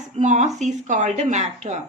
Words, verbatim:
mass is called matter.